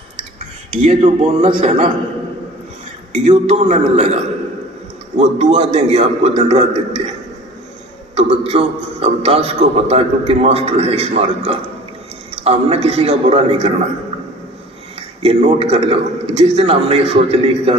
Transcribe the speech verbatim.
ये जो बोनस है ना, यू तुम न मिलेगा, वो दुआ देंगे आपको, दिन रात देते हैं। तो बच्चों, अवताश को पता है क्योंकि मास्टर है इस मार्ग का, हमने किसी का बुरा नहीं करना, ये नोट कर लो। जिस दिन हमने ये सोच ली